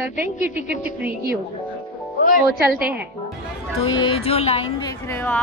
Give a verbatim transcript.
करते हैं कि टिकट कितने की होगी, वो चलते हैं। तो ये जो लाइन देख रहे हो आप